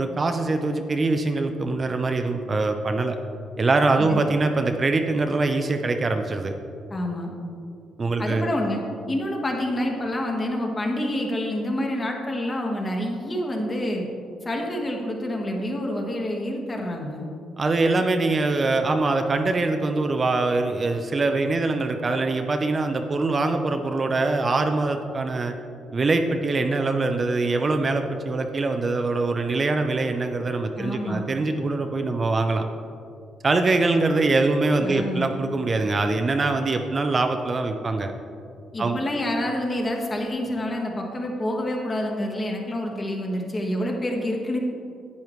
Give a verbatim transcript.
காசு சேர்த்து வச்சு பெரிய விஷயங்களுக்கு முன்னேற மாரி எதுவும் ப பண்ணல. எல்லாரும் அதுவும் கண்டிப்பா. பார்த்தீங்கன்னா, இப்ப இந்த கிரெடிட்டுங்கிறதெல்லாம் ஈஸியா கிடைக்க ஆரம்பிச்சுருது. ஆமா. அது உங்களுக்கு கூட ஒண்ணு. இன்னொன்னு பார்த்தீங்கன்னா, இப்பலாம் வந்து நம்ம பண்டிகைகள் இந்த மாரி நாட்கள்லாம் அவங்க நெறைய வந்து சலுகைகள் குடுத்து நம்மள எப்படியோ ஒரு வகையில ஈர்த்தர்றாங்க. அது எல்லாமே நீங்க ஆமா. அத கண்டறியறதுக்கு வந்து ஒரு வா அ சில இணையதளங்கள் இருக்கு. அதில நீங்க பார்த்தீங்கன்னா, அந்த பொருள் வாங்க போற பொருளோட ஆறு மாதத்துக்கான விலை பட்டியல் என்ன அளவுல இருந்தது? எவ்வளோ மேல போச்சு? எவ்வளோ கீழ வந்தது? அதோட ஒரு நிலையான விலை என்னங்கிறத நம்ம ஆமா. தெரிஞ்சுக்கலாம். அத தெரிஞ்சுட்டு கூட போய் நம்ம வாங்கலாம். சலுகைகள்ங்கிறது எதுவுமே வந்து ஆ. எப்படிலாம் குடுக்க முடியாதுங்க. அது என்னன்னா வந்து எப்படினாலும் லாபத்தில தான் விப்பாங்க. அவுங் இப்பலாம் யாராவது வந்து ஏதாவது சலுகைன்னு சொன்னாலே அந்த பக்கமே போகவே கூடாதுங்கிறதுல எனக்கெல்லாம் ஒரு தெளிவு வந்துருச்சு. எவ்வளோ பேருக்கு இருக்குன்னு